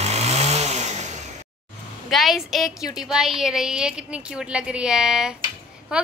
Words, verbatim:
Guys एक cutie pie ये रही है, कितनी क्यूट लग रही है।